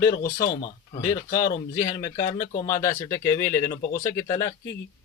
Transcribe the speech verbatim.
ډېر غوسه وم، ډېر کار وم، ذهن مې کار نه کوم، ما داسې ټکي ویلې دي. نو په غوسه کې طلاق کېږي؟